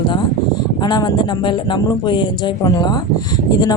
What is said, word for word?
தான். ஆனால் வந்து நம்ம நம்மளும் போய் என்ஜாய் பண்ணலாம். இது நம்ம